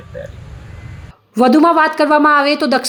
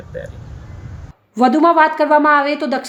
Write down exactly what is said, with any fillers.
વધુમાં વાત કરવામાં આવે તો દક્ષિણ